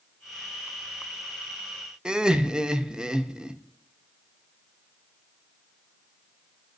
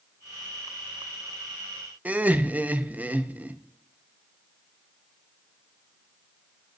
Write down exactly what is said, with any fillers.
(no speech)